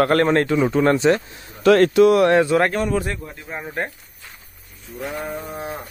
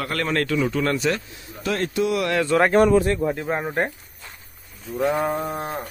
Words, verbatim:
কালি মানে এইটো নতুন আনছে তো এইটো জোড়া কিমান পড়ছে গুৱাহাটীৰ পৰা আনোতে জোড়া